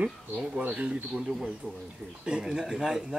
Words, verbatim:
我我来跟李志工就我做完对。